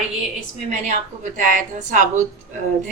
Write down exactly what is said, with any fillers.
ये इसमें मैंने आपको बताया था साबुत